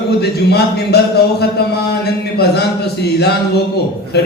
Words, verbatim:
کو د جماعت منبر ته وختمه نن می پزان پس اعلان وکړو